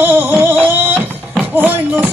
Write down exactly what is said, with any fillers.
Hoy no